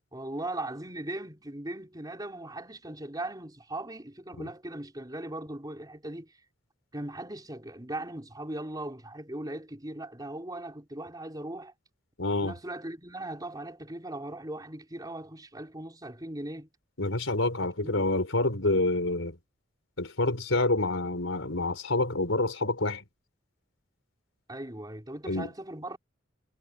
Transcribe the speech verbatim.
والله العظيم ندمت ندمت ندم، ومحدش كان شجعني من صحابي. الفكره كلها في كده، مش كان غالي برضو البو- الحته دي. كان محدش شجعني من صحابي يلا ومش عارف ايه، ولقيت كتير. لا ده هو انا كنت لوحدي عايز اروح. في اه. نفس الوقت لقيت ان انا هتقف على التكلفه لو هروح لوحدي كتير قوي، هتخش في ألف ونص ألفين جنيه. ملهاش علاقة على فكرة، هو الفرد الفرد سعره مع مع مع أصحابك أو بره أصحابك واحد. ايوه ايوه. طب انت مش عايز ال- تسافر بره؟